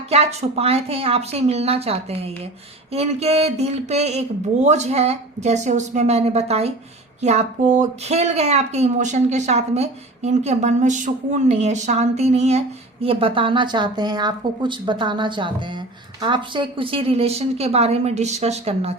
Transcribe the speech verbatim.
क्या छुपाए थे, आपसे मिलना चाहते हैं। ये इनके दिल पे एक बोझ है, जैसे उसमें मैंने बताई कि आपको खेल गए आपके इमोशन के साथ में। इनके मन में सुकून नहीं है, शांति नहीं है, ये बताना चाहते हैं, आपको कुछ बताना चाहते हैं, आपसे किसी रिलेशन के बारे में डिस्कस करना